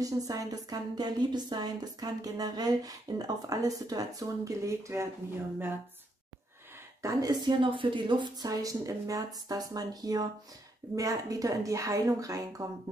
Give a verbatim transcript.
sein, das kann in der Liebe sein, das kann generell in, auf alle Situationen gelegt werden hier im März. Dann ist hier noch für die Luftzeichen im März, dass man hier mehr wieder in die Heilung reinkommt.